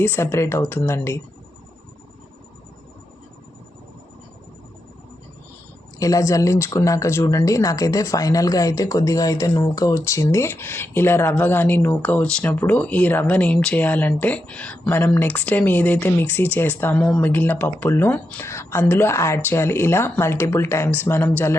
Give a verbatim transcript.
Separate అవుతుందండి. ఇలా జల్లించుకున్నాక చూడండి, నాకైతే ఫైనల్గా అయితే కొద్దిగా అయితే నూక వచ్చింది. ఇలా రవ్వ కానీ నూక వచ్చినప్పుడు ఈ రవ్వని ఏం చేయాలంటే మనం నెక్స్ట్ టైం ఏదైతే మిక్సీ చేస్తామో మిగిలిన పప్పులను అందులో యాడ్ చేయాలి. ఇలా మల్టిపుల్ టైమ్స్ మనం జల్ల